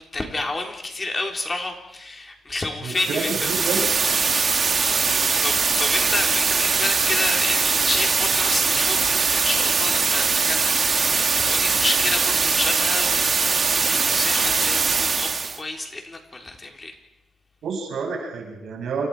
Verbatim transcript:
تربية، عوامل كتير قوي بصراحة مخوفاني منها. طب طب انت انت بالنسبة لك كده يعني شايف برضه نفس المخاوف دي ان شاء الله لما تتجنن تواجه مشكلة برضه مشابهة وتديك نصيحة ازاي تكون اب كويس لابنك، ولا هتعمل ايه؟ بص هقول لك حاجه، يعني هو